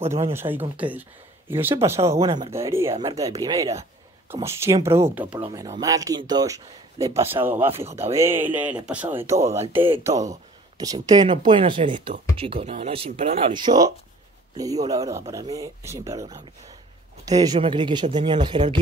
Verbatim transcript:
cuatro años ahí con ustedes. Y les he pasado buena mercadería, marca de primera, como cien productos por lo menos. Macintosh, le he pasado Baffle J B L, le he pasado de todo, Altec, todo. Entonces ustedes no pueden hacer esto, chicos, no, no es imperdonable. Yo les digo la verdad, para mí es imperdonable. Ustedes yo me creí que ya tenían la jerarquía.